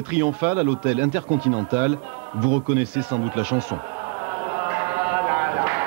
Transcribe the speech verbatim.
Triomphal à l'hôtel Intercontinental, vous reconnaissez sans doute la chanson.